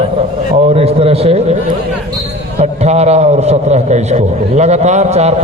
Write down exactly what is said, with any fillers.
और इस तरह से अठारह और सत्रह का स्कोर लगातार चार